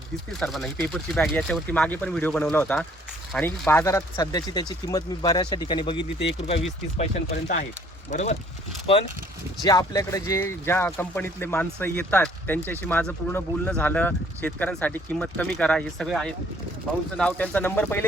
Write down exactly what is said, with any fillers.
दिसते सर्वांना ही पेपरची बॅग, याच्यावरती मागे पण व्हिडिओ बनवला होता आणि बाजारात सध्याची त्याची किंमत मी बऱ्याचशा ठिकाणी बघितली ते एक रुपया वीस तीस पैशांपर्यंत आहे, बरोबर. पण जे आपल्याकडे जे ज्या कंपनीतले माणसं येतात त्यांच्याशी माझं पूर्ण बोलणं झालं, शेतकऱ्यांसाठी किंमत कमी करा हे सगळे आहेत. भाऊंचं नाव, त्यांचा नंबर पहिले